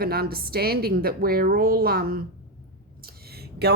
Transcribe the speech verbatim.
an understanding that we're all um,